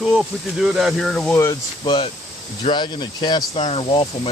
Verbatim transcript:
Cool if we could do it out here in the woods, but dragging a cast iron waffle maker